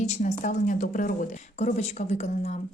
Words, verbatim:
вічне ставлення до природи. Коробочка виконана